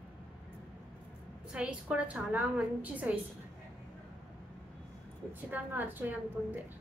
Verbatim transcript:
Size కూడా చాలా మంచి సైజ్, ఖచ్చితంగా అరిచేయి అనుకుంది.